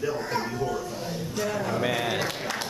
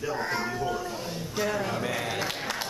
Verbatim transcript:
Devil can be horrified. Yeah. Man.